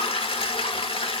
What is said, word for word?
(no speech)